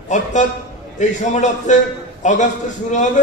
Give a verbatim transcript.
অর্থাৎ এই সময়টাতে আগস্টে শুরু হবে।